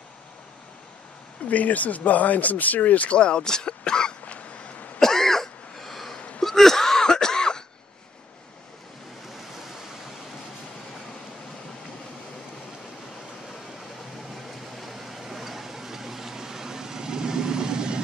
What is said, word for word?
Venus is behind some serious clouds.